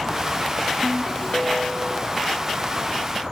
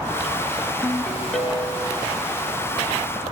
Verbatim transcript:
(no speech)